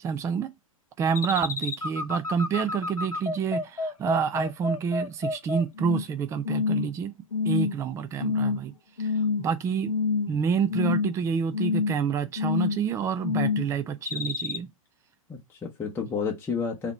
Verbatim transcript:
Samsung में। Camera आप देखिए एक बार कंपेयर करके देख लीजिए आईफोन के सिक्सटीन प्रो से भी कंपेयर कर लीजिए, एक नंबर कैमरा है भाई। बाकी मेन प्रायोरिटी तो यही होती है कि कैमरा अच्छा होना चाहिए और बैटरी लाइफ अच्छी होनी चाहिए। अच्छा, फिर तो बहुत अच्छी बात है।